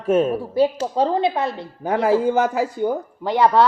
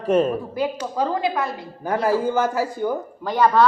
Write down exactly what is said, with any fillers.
કે બધું પેક તો કરવું ને પાલબેન. ના ના ઈ વાત સાચી હો મયા ભા